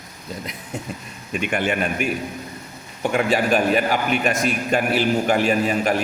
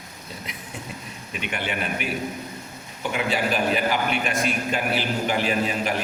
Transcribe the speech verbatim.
Jadi kalian nanti pekerjaan kalian, aplikasikan ilmu kalian yang kalian